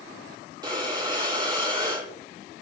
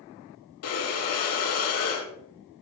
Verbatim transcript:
(no speech)